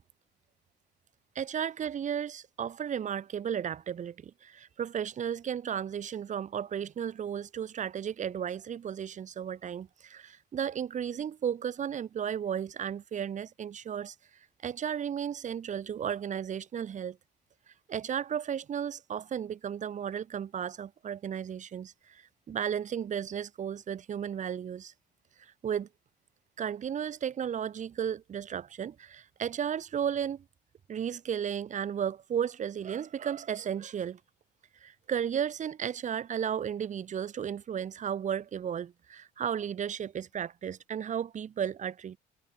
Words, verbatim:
H R careers offer remarkable adaptability. Professionals can transition from operational roles to strategic advisory positions over time. The increasing focus on employee voice and fairness ensures H R remains central to organizational health. H R professionals often become the moral compass of organizations, balancing business goals with human values. With continuous technological disruption, H R's role in reskilling and workforce resilience becomes essential. Careers in H R allow individuals to influence how work evolves, how leadership is practiced, and how people are treated.